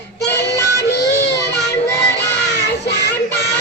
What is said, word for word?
తెల్లని రంగుల శాంత